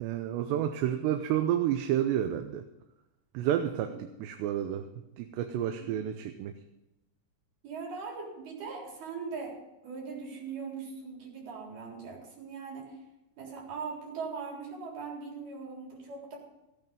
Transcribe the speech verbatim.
Yani o zaman çocuklar çoğunda bu işe yarıyor herhalde. Güzel bir taktikmiş bu arada. Dikkati başka yöne çekmek. Yarar, bir de sen de öyle düşünüyormuşsun gibi davranacaksın. Yani mesela aa bu da varmış ama ben bilmiyorum, bu çok da